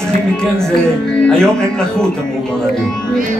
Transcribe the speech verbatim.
הכי מכן זה, היום אין נחות אמרו ברדיו.